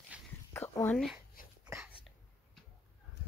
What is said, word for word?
Got one.